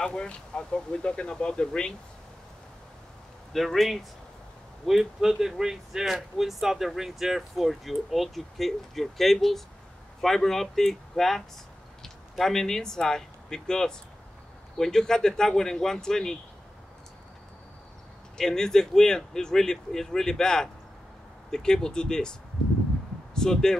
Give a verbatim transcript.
hours. I'll talk, we're talking about the rings. The rings, we put the rings there. We install the rings there for your all your, ca your cables, fiber optic backs coming inside, because when you have the tower in one twenty and it's the wind, it's really it's really bad. The cable do this. So the